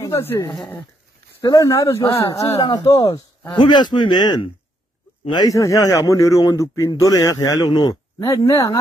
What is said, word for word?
Hubias puimen. Ngai sang hea hea mo niru ngon dupin dole yang hea lok no.